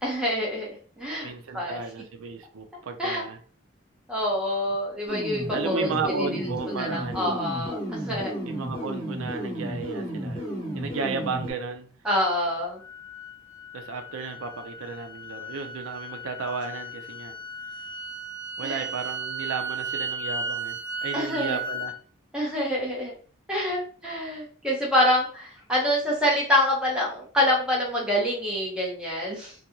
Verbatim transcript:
Minsan pa ano, Funny. sa Facebook pagka Oo, 'di ba yung Alam mo yung ipo-post, mga convo i-re-reels mo na parang lang ano, oo. yung mga convo na nagyayaya sila, yung nagyayabang gano'n. Oo. Tas after nun papakita na namin yung laro, yun dun na kami magtatawanan kasi nga wala, eh, parang nilamon na sila nung yabang, eh, ay nung hiya pala. Kasi parang ano, sa salita ka palang ka lang pala magaling, eh, ganyan.